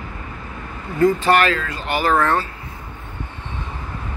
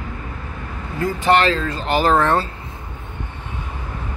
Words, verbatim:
New tires all around.